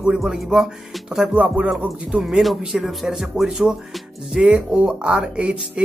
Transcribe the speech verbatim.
কৰিব লাগিব তথাপিও আপোনালোকক যেটো মেইন অফিচিয়েল ওয়েবসাইট আছে কৈ দিছো j o r h a